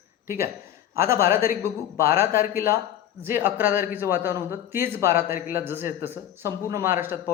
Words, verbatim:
ठीक आहे. आता बारा तारीख बघू. बारा तारखेला जे अकरा तारखेचं वातावरण होतं तेच बारा तारखेला जसं आहे तसं संपूर्ण महाराष्ट्रात